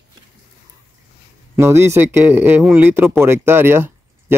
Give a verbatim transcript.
nos dice que es un litro por hectárea.